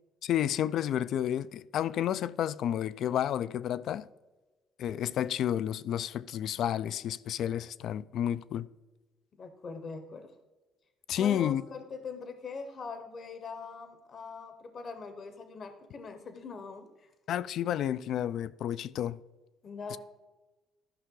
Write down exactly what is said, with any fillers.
Sí, siempre es divertido, eh, eh, aunque no sepas como de qué va o de qué trata, eh, está chido, los los efectos visuales y especiales están muy cool. De acuerdo, de acuerdo. Bueno, Sí, Oscar, te tendré que dejar. Voy a ir a, a prepararme algo de desayunar porque no he desayunado aún. claro que sí, Valentina, eh, provechito. Dale.